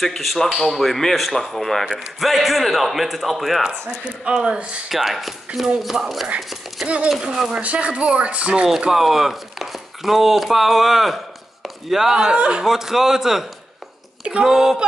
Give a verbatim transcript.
stukje slagroom wil je meer slagroom maken. Wij kunnen dat met dit apparaat. Wij kunnen alles. Kijk. Knolpower. Knolpower. Zeg het woord. Knolpower. Knolpower. Ja, het wordt groter. Knolpower.